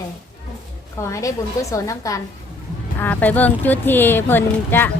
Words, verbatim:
ขอให้ได้บุญกุศลน้ำกันอ่าไปเบิ่งจุดที่เพิ่นจะ